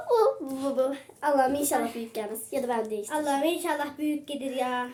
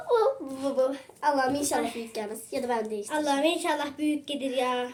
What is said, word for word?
Allah'ım inşallah büyük gelmez. Ya da ben değiştireyim. Allah'ım inşallah büyük gelir ya.